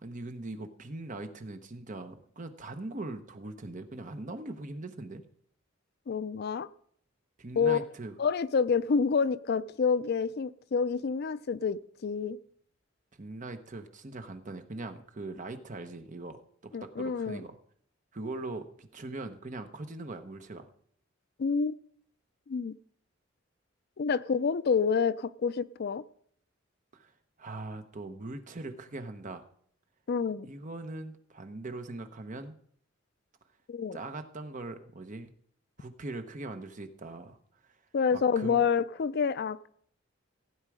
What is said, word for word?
아니 근데 이거 빅라이트는 진짜 그냥 단골 도굴 텐데 그냥 안 나온 게 보기 힘들 텐데. 그런가? 뭐 빅라이트 어릴 적에 본 거니까 기억에 힘 기억이 희미할 수도 있지. 빅라이트 진짜 간단해. 그냥 그 라이트 알지? 이거 응, 똑딱또록 큰 응. 거. 그걸로 비추면 그냥 커지는 거야 물체가. 음. 음. 근데 그건 또 왜 갖고 싶어? 아, 또 물체를 크게 한다. 응. 이거는 반대로 생각하면 응. 작았던 걸 뭐지? 부피를 크게 만들 수 있다. 그래서 막 금, 뭘 크게, 아,